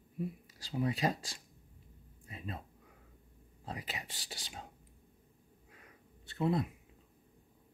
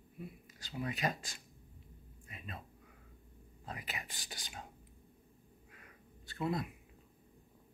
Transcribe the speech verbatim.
Smell my cats? I know. A lot of cats to smell. What's going on?